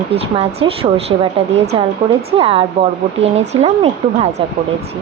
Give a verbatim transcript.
ইলিশ মাছের সর্ষে বাটা দিয়ে ঝাল করেছি আর বরবটি এনেছিলাম একটু ভাজা করেছি।